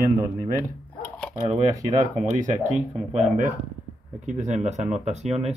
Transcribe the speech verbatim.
viendo el nivel. Ahora lo voy a girar como dice aquí, como pueden ver. Aquí dicen las anotaciones.